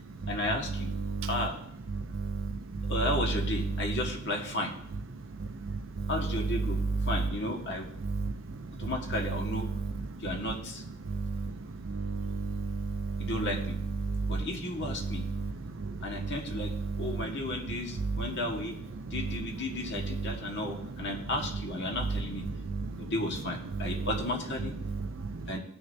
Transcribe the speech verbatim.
And I ask you, ah, oh, how was your day? And you just reply, fine. How did your day go? Fine. You know, I automatically I'll know you are not, you don't like me. But if you ask me, and I tend to like, oh, my day went this, went that way, did we did this, I did that, and all, and I ask you, and you are not telling me your day was fine, I automatically, I